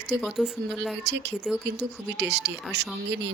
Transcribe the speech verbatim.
দেখতে কত সুন্দর লাগছে, খেতেও কিন্তু খুবই টেস্টি। আর সঙ্গে নিয়ে